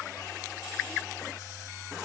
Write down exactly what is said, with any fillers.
(no speech)